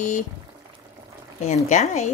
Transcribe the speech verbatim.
Ayan guys.